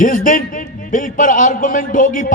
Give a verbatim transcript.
जिस दिन बिल पर आर्गुमेंट होगी